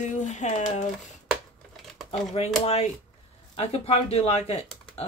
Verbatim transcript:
do have a ring light. I could probably do like a,